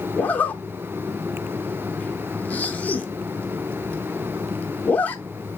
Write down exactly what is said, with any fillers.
What?